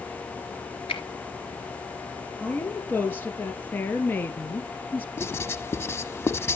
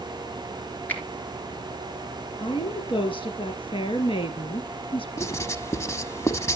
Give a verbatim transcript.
Oh, ghost back there, maybe.